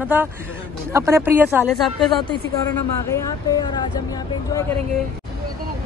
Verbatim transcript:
था अपने प्रिय साले साहब के साथ, तो इसी कारण हम आ गए यहाँ पे और आज हम यहाँ पे एंजॉय करेंगे।